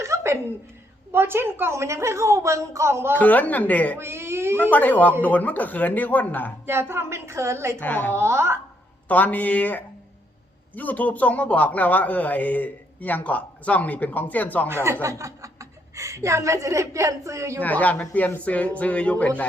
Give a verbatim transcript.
ก็เป็นบอเช่นกล่องมันยังเพิ่งเข้าเบิ้งกล่องบอเขินนั่นเด็กมันไม่ได้ออกโดนมันก็เขินที่คนน่ะอย่าทำเป็นเขินเลยถอตอนนี้ YouTube ส่งมาบอกแล้วว่าเออไอ้ยังเกาะซ่องนี่เป็นของเซียนซองแล้วสั่นย่านมันจะได้เปลี่ยนซื้ออยู่บ่ย่านมันเปลี่ยนซื้อซื้ออยู่เป็นไหน